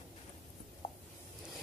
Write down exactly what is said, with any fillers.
(no speech)